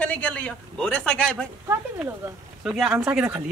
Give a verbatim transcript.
नहीं गेल भोरे से गायब है कथि भेलो ग सो गया अंसा के देखली